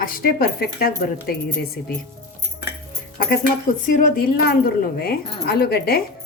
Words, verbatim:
ಅಷ್ಟೇ ಪರ್ಫೆಕ್ಟಾಗಿ ಬರುತ್ತೆ ಈ ರೆಸಿಪಿ. ಅಕಸ್ಮಾತ್ ಕುದಿಸಿರೋದಿಲ್ಲ ಅಂದ್ರೂ ಆಲೂಗಡ್ಡೆ